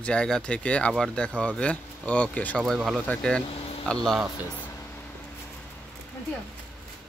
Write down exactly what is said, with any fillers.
জায়গা থেকে আবার দেখা হবে। ওকে, সবাই ভালো থাকেন, আল্লাহ হাফেজ।